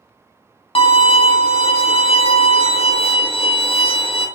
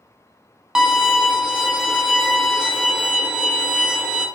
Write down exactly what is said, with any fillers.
(no speech)